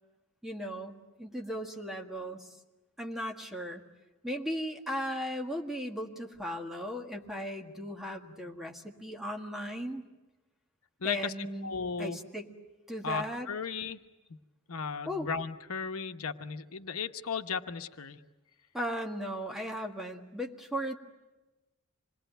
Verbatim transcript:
you know, into those levels. I'm not sure. Maybe I will be able to follow if I do have the recipe online Like a and I simple stick to uh, that. curry, uh, ground Oh, curry, Japanese. It, it's called Japanese curry. uh, no, I haven't. But for